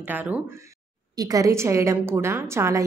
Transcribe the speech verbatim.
ఉంటారు. ఈ కర్రీ చేయడం కూడా చాలా